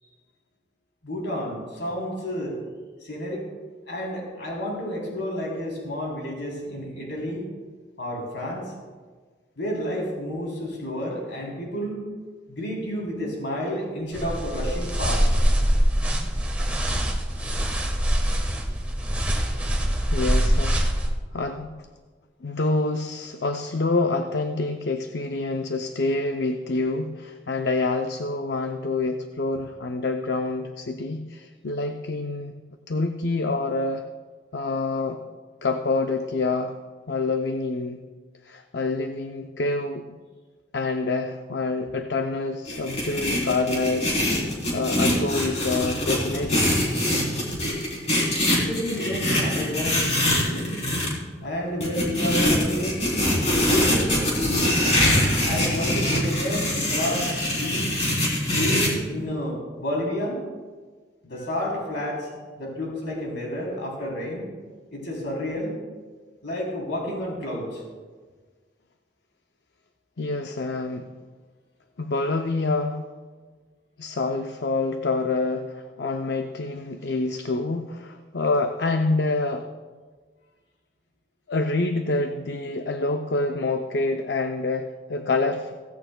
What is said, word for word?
Bhutan sounds uh, scenic, and I want to explore like a small villages in Italy or France where life moves slower and people greet you with a smile instead of rushing past. Yes, uh, uh, those uh, slow, authentic experiences stay with you, and I also want to explore underground city, like in Turkey or uh, uh, Cappadocia, uh, living in a living cave and uh, uh, tunnels, uh, built corners, uh, ago is uh, definitely. Italy makes my adrenaline ring, and when we were traveling to Italy, I wanted to visit Savalas Tea village in uh, Bolivia. The salt flats that looks like a mirror after rain. It's a surreal, like walking on clouds. Yes, um, Bolivia Salt fault or uh, on my team is too, uh, and uh, read that the uh, local market and uh, colorful